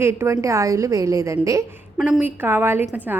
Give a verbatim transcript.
ఎటువంటి ఆయిల్ వేయలేదండి. మనం మీకు కావాలి కొంచెం